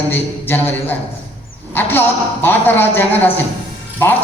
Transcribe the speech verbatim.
జనవరిలో అట్లా భారత రాజ్యాంగం రాసింది. భారత